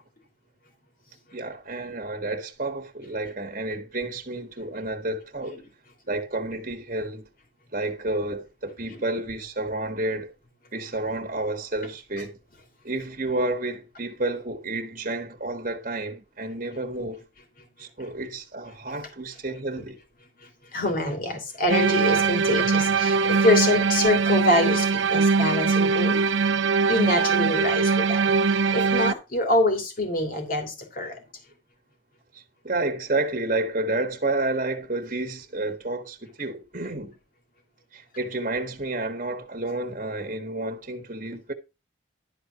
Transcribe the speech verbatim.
Yeah, and uh, that's powerful. Like, uh, and it brings me to another thought, like community health, like uh, the people we surrounded, we surround ourselves with. If you are with people who eat junk all the time and never move, so it's uh, hard to stay healthy. Oh man, yes, energy is contagious. If your cir- circle values fitness, balance, and growth, you naturally rise with them. If not, you're always swimming against the current. Yeah, exactly. Like uh, that's why I like uh, these uh, talks with you. It reminds me I'm not alone uh, in wanting to live better.